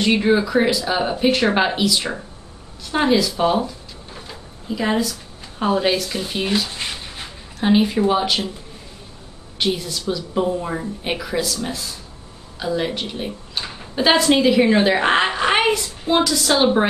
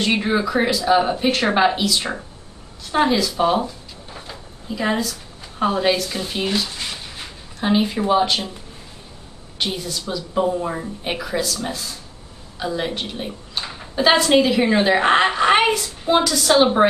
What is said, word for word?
You drew a, uh, a picture about Easter. It's not his fault. He got his holidays confused. Honey, if you're watching, Jesus was born at Christmas, allegedly. But that's neither here nor there. I, I want to celebrate